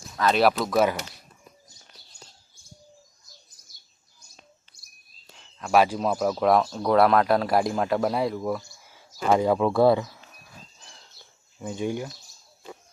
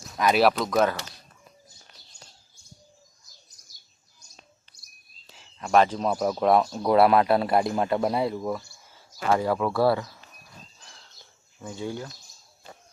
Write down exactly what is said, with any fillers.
આ રહ્યું આપણું ઘર હ આ બાજુમાં આપણા ઘોડા ઘોડા માટે અને ગાડી માટે બનાવેલું આ રહ્યું આપણું ઘર તમે જોઈ લો